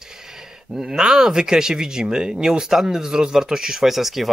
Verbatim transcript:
Na wykresie widzimy nieustanny wzrost wartości szwajcarskiej